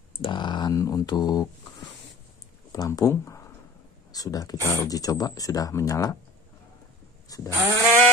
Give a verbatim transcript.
Dan untuk pelampung sudah kita uji coba, sudah menyala, sudah